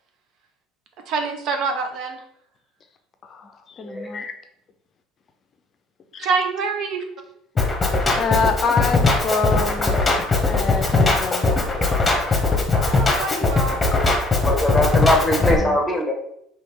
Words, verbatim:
Italians don't like that then. Oh, it's been a night. Jane, where are you? Uh, I'm from... Uh, That's a lovely place on a building.